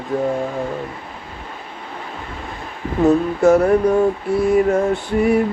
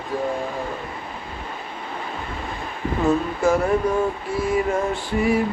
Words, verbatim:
যায়, মন কারণ কি রাশি